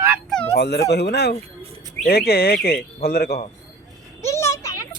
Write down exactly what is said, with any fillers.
ଭଲରେ କହିବୁ ନା ଆଉ। ଏକେ ଏକେ ଭଲରେ କହ।